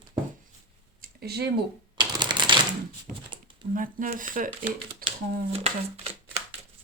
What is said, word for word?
Gémeaux. vingt-neuf et trente.